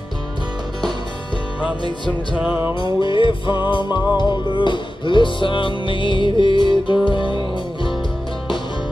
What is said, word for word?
I need some time away from all of this. I need it to rain.